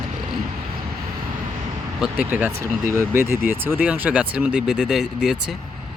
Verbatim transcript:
প্রত্যেকটা গাছের মধ্যে বেঁধে দিয়েছে, অধিকাংশ গাছের মধ্যে বেঁধে দিয়েছে।